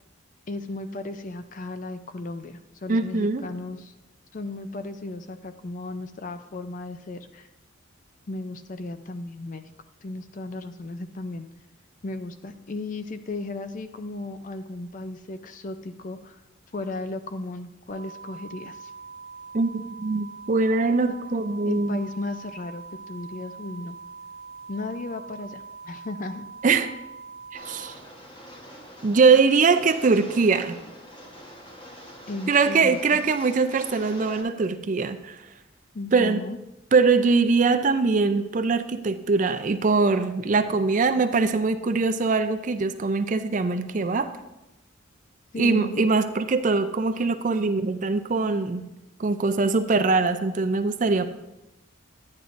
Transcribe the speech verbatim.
es muy parecida acá a la de Colombia. O sea, los Ujú. mexicanos son muy parecidos acá como a nuestra forma de ser. Me gustaría también México. Tienes todas las razones, ese también me gusta. Y si te dijera así como algún país exótico fuera de lo común, ¿cuál escogerías? Mm, Fuera de lo El común. país más raro que tú dirías, uy, no, nadie va para allá. Yo diría que Turquía. ¿En Creo que, serio? creo que muchas personas no van a Turquía, pero, No. pero yo iría también por la arquitectura y por la comida. Me parece muy curioso algo que ellos comen que se llama el kebab. Y, y Sí. más porque todo como que lo condimentan con, con cosas súper raras. Entonces me gustaría